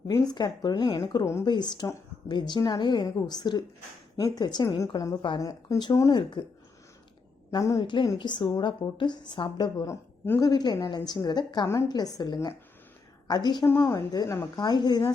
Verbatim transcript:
Beans carrot பொரியல் எனக்கு ரொம்ப இஷ்டம். வெஜ்ஜினாலே எனக்கு உசுறு. நேற்று வச்ச மீன் குழம்பு பாருங்கள், கொஞ்சோன்னு இருக்குது. நம்ம வீட்டில் இன்றைக்கி சூடாக போட்டு சாப்பிட போகிறோம். உங்கள் வீட்டில் என்ன லஞ்சுங்கிறத கமெண்ட்டில் சொல்லுங்கள். அதிகமாக வந்து நம்ம காய்கறி தான்